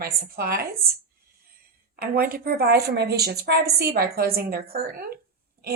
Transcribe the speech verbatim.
my supplies. I'm going to provide for my patient's privacy by closing their curtain